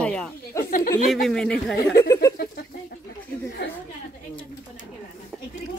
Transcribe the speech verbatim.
खाया, ये भी मैंने खाया।